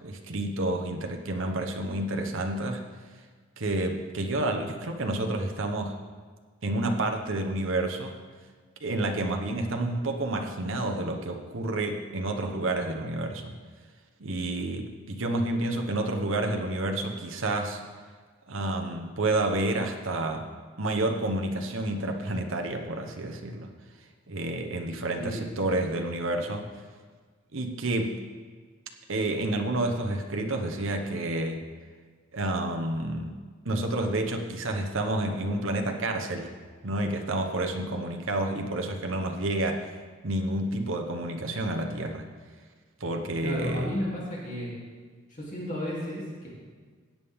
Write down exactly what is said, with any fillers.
escritos inter- que me han parecido muy interesantes, que, que yo, yo creo que nosotros estamos en una parte del universo que- en la que más bien estamos un poco marginados de lo que ocurre en otros lugares del universo. Y, y yo más bien pienso que en otros lugares del universo quizás am, pueda haber hasta mayor comunicación interplanetaria, por así decirlo, eh, en diferentes sectores del universo. Y que eh, en alguno de estos escritos decía que am, nosotros de hecho quizás estamos en, en un planeta cárcel, ¿no? Y que estamos por eso incomunicados y por eso es que no nos llega ningún tipo de comunicación a la Tierra. Claro, a mí me Porque, pasa que yo siento a veces que